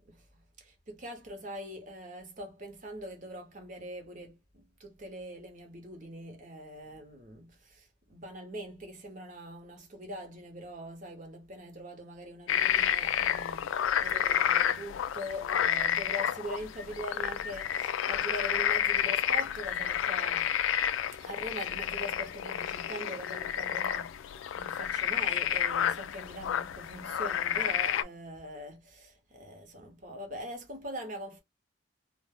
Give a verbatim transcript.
Più che altro, sai, eh, sto pensando che dovrò cambiare pure tutte le, le mie abitudini. Ehm, banalmente, che sembra una, una stupidaggine, però, sai, quando appena hai trovato magari una routine, eh, e tutto, eh, dovrò sicuramente abituarmi anche a girare con i mezzi di trasporto, cosa che qua a Roma i mezzi di trasporto pubblici intendo, cosa che qua a Roma non faccio mai, e so che a Milano ecco, funzionano, però eh, eh, sono un po', vabbè, esco un po' dalla mia comfort